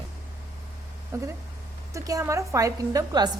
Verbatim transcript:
okay, तो क्या हमारा फाइव किंगडम क्लासिफिकेशन